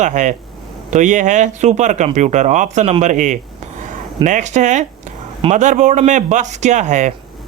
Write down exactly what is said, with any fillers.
है, तो ये है super computer, option number A. Next है मदरबोर्ड में बस क्या है,